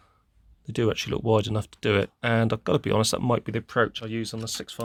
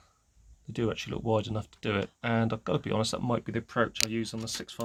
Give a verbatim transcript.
They do actually look wide enough to do it, and I've got to be honest, that might be the approach I use on the six five.